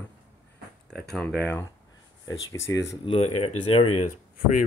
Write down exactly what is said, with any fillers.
that come down. As you can see, this little this area is pretty